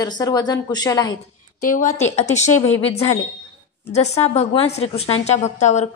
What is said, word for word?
तर सर्वजण कुशल आहेत. तेव्हा ते अतिशय भयभीत झाले. जसा भगवान श्रीकृष्णांच्या भक्तावर